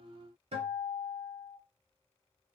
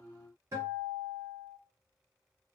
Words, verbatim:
(no speech)